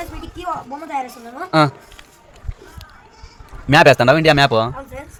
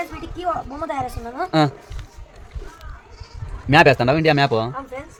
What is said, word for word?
బొమ్మ తయారు చేస్తున్నాను మ్యాప్ వేస్తాను ఇండియా మ్యాప్